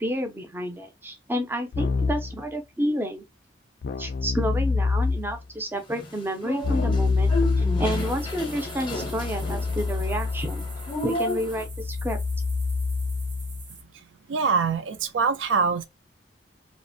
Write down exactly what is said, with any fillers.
fear behind it. And I think that's part of healing. Slowing down enough to separate the memory from the moment, and once we understand the story attached to the reaction, we can rewrite the script. Yeah, it's wild how